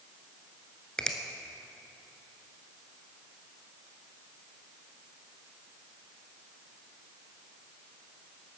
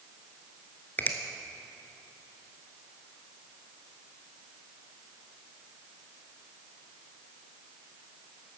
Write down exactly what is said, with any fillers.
(no speech)